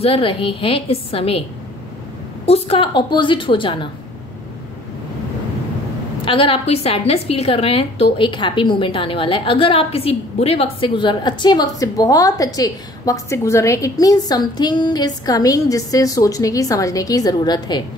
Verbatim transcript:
गुजर रहे हैं इस समय, उसका ऑपोजिट हो जाना। अगर आप कोई सैडनेस फील कर रहे हैं तो एक हैप्पी मोमेंट आने वाला है। अगर आप किसी बुरे वक्त से गुजर अच्छे वक्त से बहुत अच्छे वक्त से गुजर रहे हैं, it means something is coming जिससे सोचने की समझने की जरूरत है।